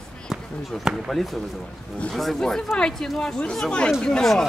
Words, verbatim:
Ну ничего, что не полицию вызывать? Вызывайте. Вызывайте, ну а что? Вызывайте.